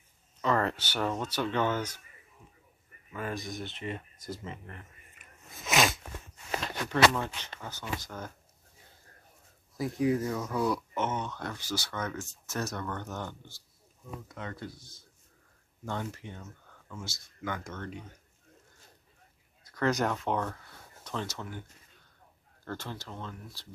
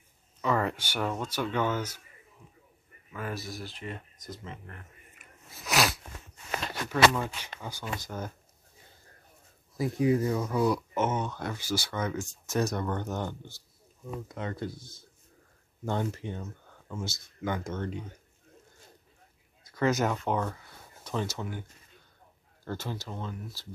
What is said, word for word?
Alright, so what's up, guys? My name is S S G. This is me, man. So pretty much, I just want to say thank you to who all ever subscribe. It's today's my birthday. I'm just a little tired because it's nine p m almost nine thirty. It's crazy how far twenty twenty or twenty twenty-one